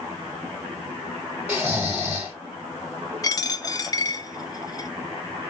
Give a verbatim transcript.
(no speech)